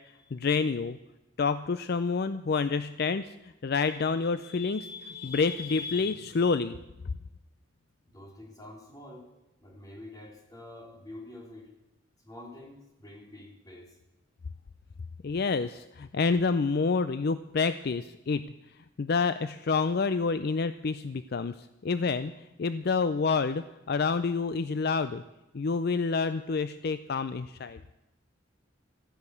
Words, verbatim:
drain you. Talk to someone who understands, write down your feelings, breathe deeply, slowly. Those things sound small, but maybe that's the beauty of it. Small things bring big peace. Yes, and the more you practice it, the stronger your inner peace becomes. Even if the world around you is loud, you will learn to stay calm inside.